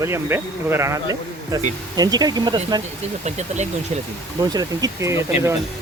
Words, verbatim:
आंबे बघा रानातले यांची काय किंमत असणार? पंच्याहत्तर एक दोनशे तीन दोनशे तीन किती